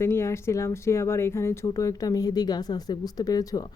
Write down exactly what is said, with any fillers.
নিয়ে আসছিলাম, সে আবার এখানে ছোট একটা মেহেদি গাছ আছে, বুঝতে পেরেছো?